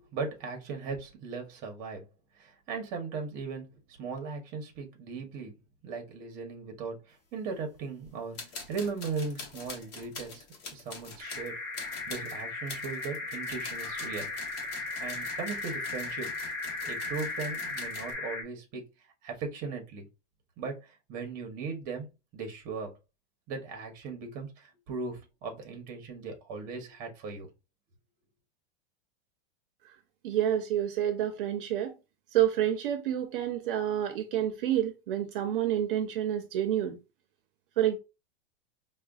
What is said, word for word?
But action helps love survive. And sometimes even small actions speak deeply, like listening without interrupting or remembering small details someone shared. Those actions show that intuition is real. And coming to the friendship, a true friend may not always speak affectionately, but when you need them, they show up. That action becomes proof of the intention they always had for you. Yes, you said the friendship. So friendship you can uh, you can feel when someone intention is genuine. For